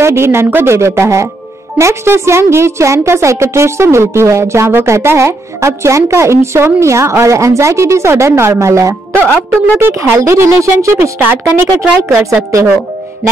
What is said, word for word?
Teddy none को दे देता है। नेक्स्ट डे सियांगी चैन का साइकेट्रिस्ट से मिलती है, जहाँ वो कहता है अब चैन का इंसोम्निया और एंजाइटी डिसऑर्डर नॉर्मल है, तो अब तुम लोग एक हेल्दी रिलेशनशिप स्टार्ट करने का ट्राई कर सकते हो।